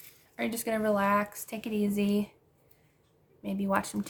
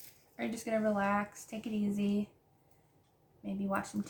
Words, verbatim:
Are you just going to relax, take it easy, maybe watch some